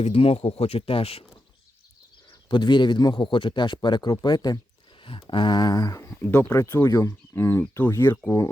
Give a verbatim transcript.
Від моху хочу теж, подвір'я від моху хочу теж перекропити. Допрацюю ту гірку